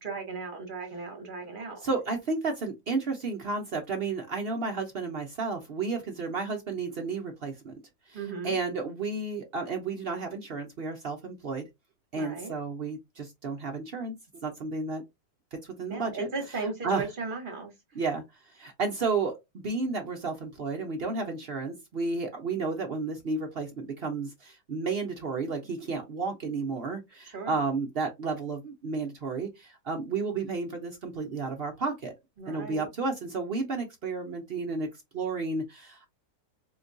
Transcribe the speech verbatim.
dragging out and dragging out and dragging out. So I think that's an interesting concept. I mean, I know my husband and myself, we have considered my husband needs a knee replacement, hmm and we uh, and we do not have insurance. We are self-employed, and Right. so we just don't have insurance. It's not something that fits within the Yeah, it's budget. the same Uh, situation in my house. yeah. And so being that we're self-employed and we don't have insurance, we we know that when this knee replacement becomes mandatory, like he can't walk anymore, Sure. um, that level of mandatory, um, we will be paying for this completely out of our pocket and it'll be Right. up to us. And so we've been experimenting and exploring